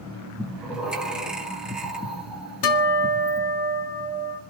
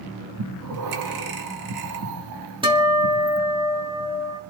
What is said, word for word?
(no speech)